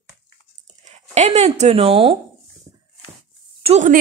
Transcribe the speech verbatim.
Et maintenant, tournez